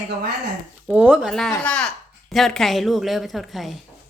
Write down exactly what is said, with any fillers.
ก็ว่าน่ะโอ้ยบาล่าทอดไข่ให้ลูกแล้วไปทอดไข่